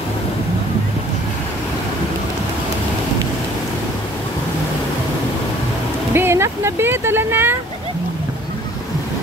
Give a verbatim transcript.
Be, enough na be, tala na.